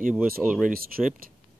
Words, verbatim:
it was already stripped.